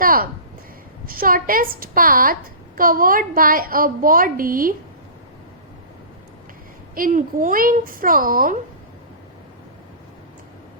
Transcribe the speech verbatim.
The shortest path covered by a body in going from